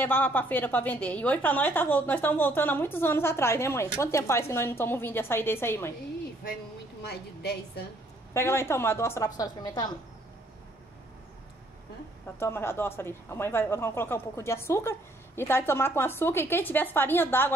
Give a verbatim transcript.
levava pra feira pra vender. E hoje pra nós, tá, nós estamos voltando há muitos anos atrás, né, mãe? Quanto tempo faz que nós não estamos vindo de açaí desse aí, mãe? Ih, vai muito mais de dez anos. Pega lá então uma adoça lá pra senhora experimentar, mãe. Hum? Já toma a adoça ali. A mãe vai, nós vamos colocar um pouco de açúcar. E tá de tomar com açúcar. E quem tivesse farinha d'água